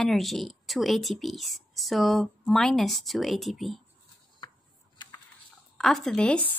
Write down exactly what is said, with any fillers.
energy, two A T Ps. So minus two A T P. After this,